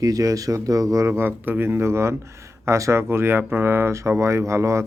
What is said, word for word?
কি জয় সদ্যগর ভক্তবৃন্দগণ, আশা করি আপনারা সবাই ভালো আছেন।